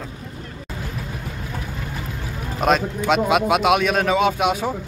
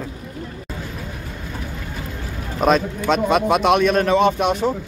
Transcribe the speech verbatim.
Alright, wat wat wat haal julle nou af daarso?